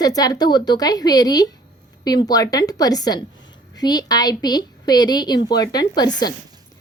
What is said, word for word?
त्याचा अर्थ होतो काय, very important person. V I P very important person.